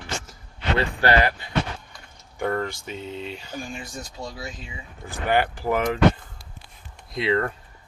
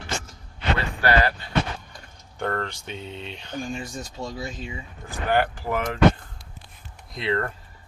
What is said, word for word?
with that, there's the... And then there's this plug right here. There's that plug here.